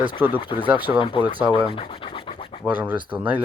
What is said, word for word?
To jest produkt, który zawsze Wam polecałem. Uważam, że jest to najlepszy.